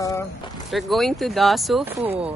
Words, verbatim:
We're going to Da Su Phu.